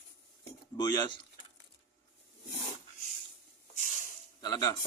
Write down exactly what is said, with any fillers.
buyas. Talaga.